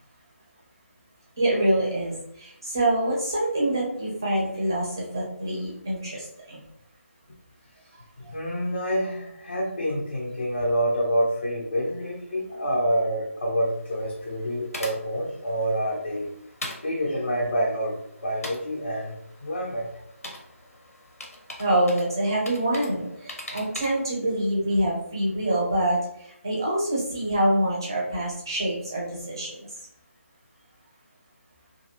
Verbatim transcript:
It really is. So, what's something that you find philosophically interesting? Mm, I have been thinking a lot about free will lately. Are our choice truly our own, or are they predetermined by our biology and environment? Oh, that's a heavy one. I tend to believe we have free will, but I also see how much our past shapes our decisions.